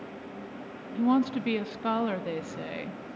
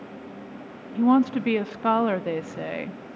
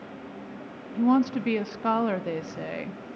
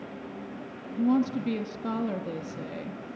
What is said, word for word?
He wants to be a scholar, they say.